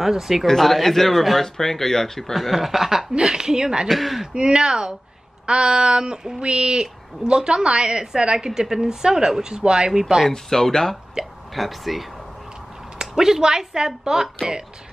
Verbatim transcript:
That was a secret. Is it, is it a reverse prank? Are you actually pregnant? Can you imagine? No. Um, we looked online and it said I could dip it in soda, which is why we bought. In soda? Yeah. Pepsi. Which is why Seb bought it.